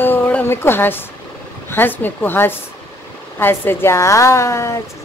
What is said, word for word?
थोड़ा मेरे को हंस हंस मेरे को हंस हंस जा।